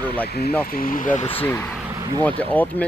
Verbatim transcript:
like nothing you've ever seen. You want the ultimate